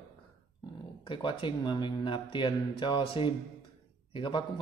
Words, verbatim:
cái quá trình mà mình nạp tiền cho sim thì các bác cũng